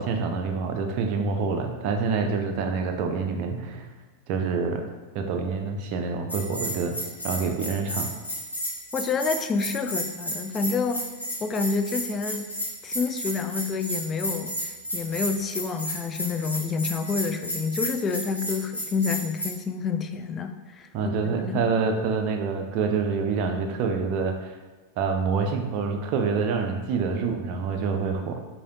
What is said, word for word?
现场能力不好，就退居幕后了。他现在就是在那个抖音里面，就是就抖音写那种会火的歌，然后给别人唱。我觉得那挺适合他的，反正我感觉之前听徐良的歌也没有也没有期望他是那种演唱会的水平，就是觉得他歌听起来很开心很甜的。嗯，对对，他的他的那个歌就是有一两句特别的呃魔性，或者是特别的让人记得住，然后就会火。